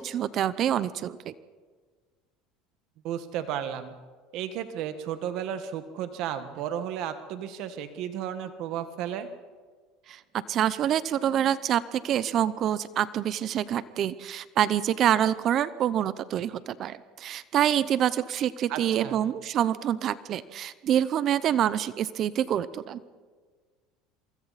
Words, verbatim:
কিছু দেওয়াটাই অনেক জরুরি। বুঝতে পারলাম। এই ক্ষেত্রে ছোটবেলার সূক্ষ্ম চাপ বড় হলে আত্মবিশ্বাসে কি ধরনের প্রভাব ফেলে? আচ্ছা, আসলে ছোটবেলার চাপ থেকে সংকোচ, আত্মবিশ্বাসের ঘাটতি বা নিজেকে আড়াল করার প্রবণতা তৈরি হতে পারে। তাই ইতিবাচক স্বীকৃতি আচ্ছা, এবং সমর্থন থাকলে দীর্ঘমেয়াদে মানসিক স্থিতি গড়ে তোলে।